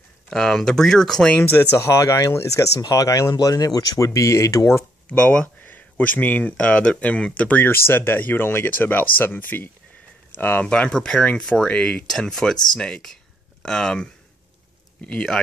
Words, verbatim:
Um, the breeder claims that it's a Hog Island. It's got some Hog Island blood in it, which would be a dwarf boa, which mean uh, the, and the breeder said that he would only get to about seven feet. Um, but I'm preparing for a ten foot snake. Um, I